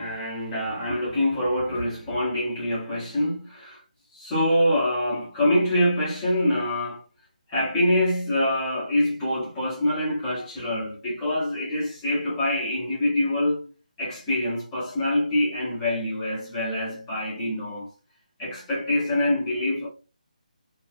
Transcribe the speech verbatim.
and uh, I'm looking forward to responding to your question. So, um, coming to your question, uh, happiness uh, is both personal and cultural because it is shaped by individual experience, personality, and value, as well as by the norms, expectation, and belief